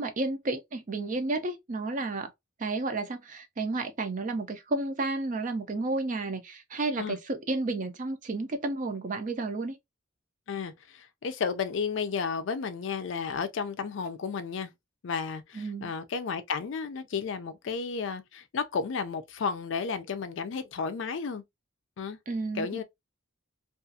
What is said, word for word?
Mà yên tĩnh này, bình yên nhất ấy, nó là cái, gọi là sao, cái ngoại cảnh nó là một cái không gian, nó là một cái ngôi nhà này, hay là cái À. sự yên bình ở trong chính cái tâm hồn của bạn bây giờ luôn ấy? À, cái sự bình yên bây giờ với mình nha là ở trong tâm hồn của mình nha. Và, Ừm. ờ, cái ngoại cảnh á, nó chỉ là một cái, ơ nó cũng là một phần để làm cho mình cảm thấy thoải mái hơn. Đó, kiểu Ừm. như